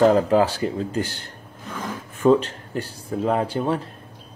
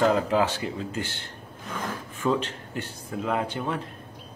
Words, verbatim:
start a basket with this foot. This is the larger one.